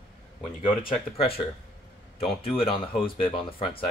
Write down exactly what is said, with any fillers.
When you go to check the pressure, don't do it on the hose bib on the front side.